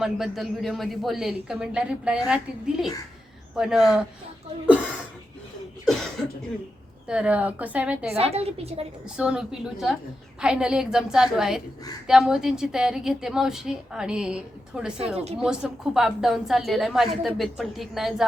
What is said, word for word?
बद्दल व्हिडिओमध्ये बोललेली, कमेंटला रिप्लाय रात्री दिली. पण तर कसं आहे माहिती आहे का, सोनू पिलूचा फायनल एक्झाम चालू आहेत, त्यामुळे त्यांची तयारी घेते मावशी. आणि थोडंसं मोसम खूप अपडाऊन चाललेलं आहे, माझी तब्येत पण ठीक नाही.